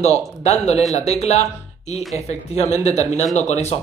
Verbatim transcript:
dándole en la tecla y efectivamente terminando con esos